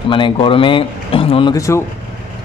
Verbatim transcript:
মানে গরমে অন্য কিছু